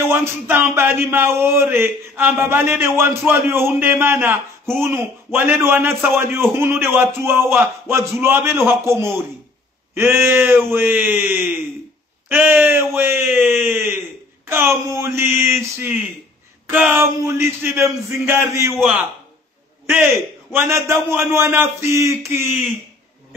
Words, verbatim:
wan futamba ni maore amba balede wantu walio hunde mana hunu walede wanatsa walio hunu de watu wa wazulo abele hakomori ewe ewe kamulishi kamulishi bemzingariwa hey wanadamu wanu wanafiki